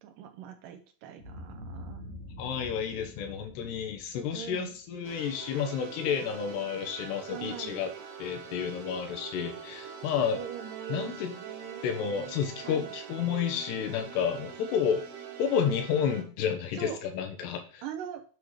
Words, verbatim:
と、ま、また行きたいな。ハワイはいいですね。もう本当に過ごしやうん。すいし、まあその綺麗なのもあるし、まあそのビーチがあっあてっていうのもあるし、まあ、気候もいいなんて言っしね。ても、そうです、気候、気候もいいし、なんか、ほぼ、ほぼ日本じゃないですか、あのなんか。あの